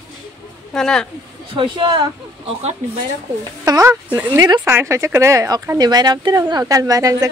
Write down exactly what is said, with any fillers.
Nana. Sosya, okat ni bayar aku. Sama, ni rusak sosya kere. Okat ni bayar apa tu? Okat bayar